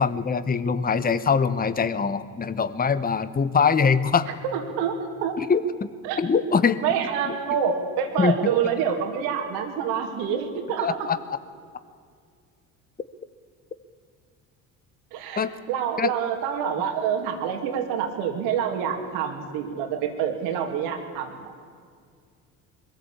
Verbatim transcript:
ฟังดูก็ได้เพลงลมหายใจเข้าลมหายใจออกดังดอกไม้บานภูผาใหญ่กว่าโอ๊ยไม่เอาไปเปิดดูแล้วเดี๋ยวก็ไม่อยากนั่งสมาธิก็เราก็เราต้องแบบว่าเออหาอะไรที่มันสนับสนุนให้เราอยากทำสิเราจะไปเปิดให้เราไม่อยากทำ